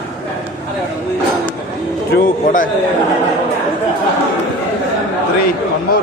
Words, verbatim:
Two, what I? Three, one more.